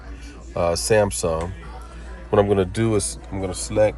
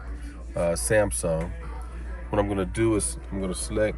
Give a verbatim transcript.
uh, Samsung. What I'm gonna do is I'm gonna select